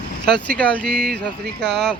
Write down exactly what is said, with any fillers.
ਸਤਿ ਸ਼੍ਰੀ ਅਕਾਲ ਜੀ, ਸਤਿ ਸ਼੍ਰੀ ਅਕਾਲ।